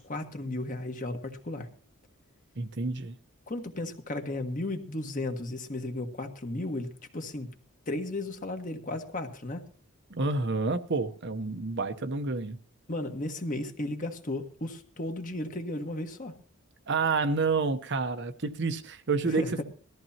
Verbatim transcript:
quatro mil reais de aula particular. Entendi. Quando tu pensa que o cara ganha mil e duzentos e esse mês ele ganhou quatro mil, ele, tipo assim, três vezes o salário dele, quase quatro, né? Aham, uhum, pô, é um baita de um ganho. Mano, nesse mês ele gastou os, todo o dinheiro que ele ganhou de uma vez só. Ah, não, cara, que triste. Eu jurei que você